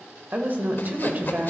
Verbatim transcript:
I was not too much abashed.